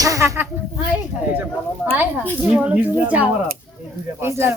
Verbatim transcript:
কি যে বলো না, কি যে বলো তুমি যাও।